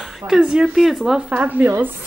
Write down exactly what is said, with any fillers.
Because Europeans love fab meals.